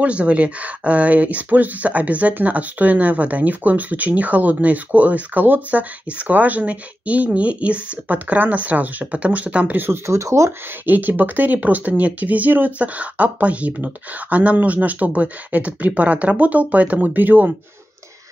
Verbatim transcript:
использовали, используется обязательно отстоянная вода. Ни в коем случае не холодная из колодца, из скважины и не из-под крана сразу же, потому что там присутствует хлор, и эти бактерии просто не активизируются, а погибнут. А нам нужно, чтобы этот препарат работал, поэтому берем